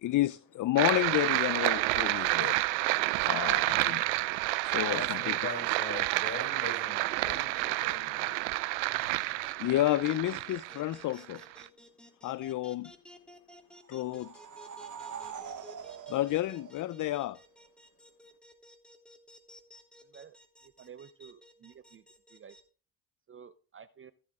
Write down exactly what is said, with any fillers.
it is morning there is another food is there. So yeah, we miss his friends also. Hariom, Truth. But Jaren, where they are? Well, he's unable to meet up with you guys. So I feel